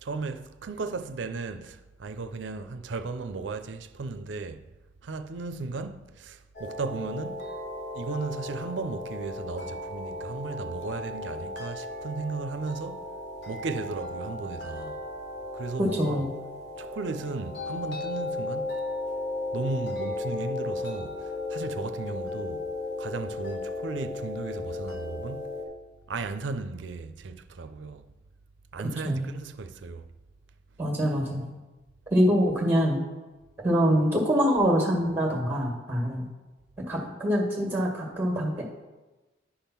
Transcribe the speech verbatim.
처음에 큰 거 샀을 때는 아 이거 그냥 한 절반만 먹어야지 싶었는데 하나 뜯는 순간 먹다 보면은 이거는 사실 한 번 먹기 위해서 나온 제품이니까 한 번에 다 먹어야 되는 게 아닐까 싶은 생각을 하면서 먹게 되더라고요, 한 번에 다. 그래서 그렇죠. 뭔가 초콜릿은 한 번 뜯는 순간 너무 멈추는 게 힘들어서 사실 저 같은 경우도 가장 좋은 초콜릿 중독에서 벗어나는 법은 아예 안 사는 게 제일 좋더라고요. 안 그렇죠. 사야지 끊을 수가 있어요. 맞아요, 맞아요. 그리고 그냥 그런 조그만 거를 산다던가 아니면 가, 그냥 진짜 가끔 담배